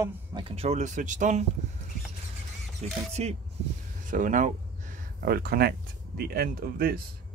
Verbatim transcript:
My controller is switched on, so you can see. So now I will connect the end of this